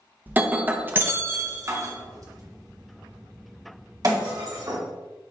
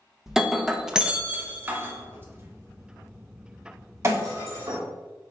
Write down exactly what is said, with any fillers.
(no speech)